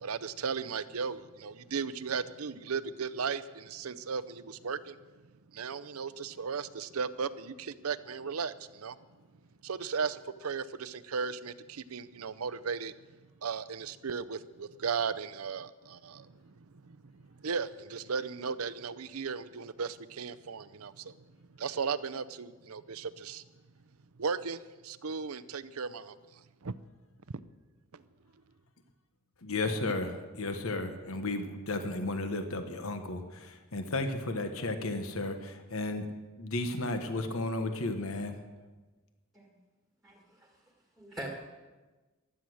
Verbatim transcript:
But I just tell him, like, yo, you know, you did what you had to do. You lived a good life in the sense of when you was working. Now, you know, it's just for us to step up and you kick back, man, relax, you know. So just asking for prayer for this encouragement to keep him, you know, motivated uh, in the spirit with, with God. And, uh, uh, yeah, and just let him know that, you know, we here and we're doing the best we can for him, you know. So that's all I've been up to, you know, Bishop, just working, school, and taking care of my uncle. Yes, sir. Yes, sir. And we definitely want to lift up your uncle. And thank you for that check-in, sir. And D Snipes, what's going on with you, man?